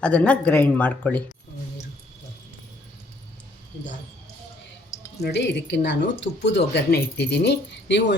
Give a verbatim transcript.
ಅದನ್ನು ಗ್ರೈಂಡ್ ಮಾಡ್ಕೊಳ್ಳಿ. ನೋಡಿ, ಇದಕ್ಕೆ ನಾನು ತುಪ್ಪದ ಒಗ್ಗರಣೆ ಇಟ್ಟಿದ್ದೀನಿ. ನೀವು